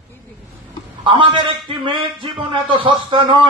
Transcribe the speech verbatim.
আমাদের একটি মেয়ের জীবন এত সস্তা নয়।